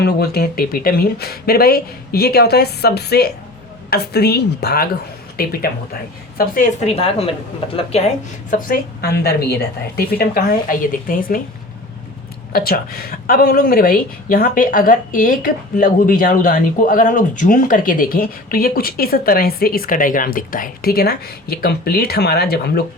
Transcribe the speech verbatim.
हम लोग बोलते हैं टेपिटम ही। मेरे भाई ये क्या होता है, सबसे अस्त्री भाग टेपिटम होता है। सबसे अस्त्री भाग मतलब क्या है, सबसे अंदर में ये रहता है। टेपिटम कहाँ है, आइए देखते हैं इसमें। अच्छा, अब हम लोग मेरे भाई यहाँ पे अगर एक लघु बीजाणुदानी को अगर हम लोग जूम करके देखें तो ये कुछ इस तरह से इसका डायग्राम दिखता है, ठीक है ना। ये कंप्लीट हमारा जब हम लोग